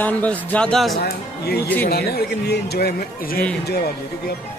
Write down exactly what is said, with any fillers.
बस ज्यादा ये ये लेकिन ये एंजॉय एंजॉय वाली है क्योंकि अब